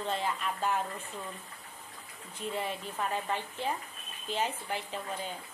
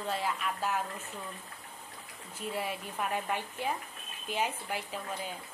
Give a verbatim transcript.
আদা রসুন জিরা দি ফাড়ায় বাইটা পেঁয়াজ বাইটা পরে